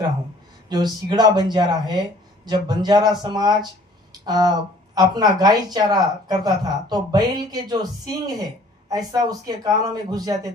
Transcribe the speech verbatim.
हूँ जो सिगड़ा बंजारा है। जब बंजारा समाज आ, अपना गाय चारा करता था तो बैल के जो सींग है ऐसा उसके कानों में घुस जाते